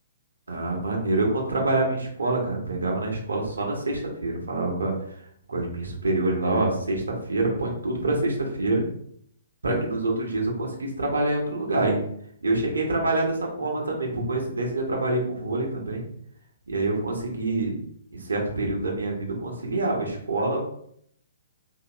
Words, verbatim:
Ah, maneiro. Eu, quando trabalhava em escola, cara, pegava na escola só na sexta-feira. Eu falava com, a- com as minhas superiores lá, ó, sexta-feira, põe tudo pra sexta-feira, para que nos outros dias eu conseguisse trabalhar em outro lugar. E eu cheguei a trabalhar dessa forma também. Por coincidência, eu já trabalhei com vôlei também. E aí eu consegui, em certo período da minha vida, eu conciliava a escola.